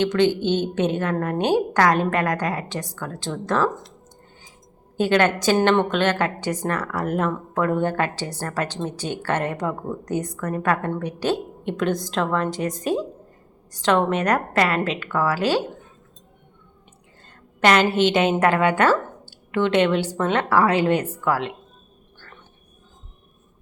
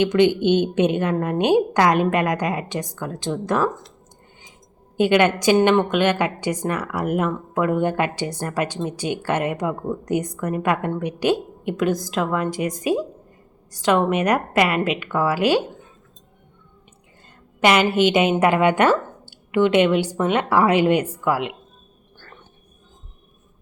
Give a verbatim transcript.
ఇప్పుడు ఈ పెరుగన్నాన్ని తాలింపు ఎలా తయారు చేసుకోవాలో చూద్దాం. ఇక్కడ చిన్న ముక్కలుగా కట్ చేసిన అల్లం, పొడవుగా కట్ చేసిన పచ్చిమిర్చి, కరివేపాకు తీసుకొని పక్కన పెట్టి ఇప్పుడు స్టవ్ ఆన్ చేసి స్టవ్ మీద ప్యాన్ పెట్టుకోవాలి. ప్యాన్ హీట్ అయిన తర్వాత టూ టేబుల్ స్పూన్ల ఆయిల్ వేసుకోవాలి.